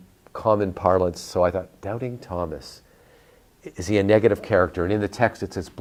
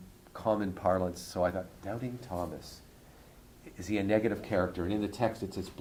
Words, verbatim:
common parlance, so I thought, Doubting Thomas. Is he a negative character? And in the text it says,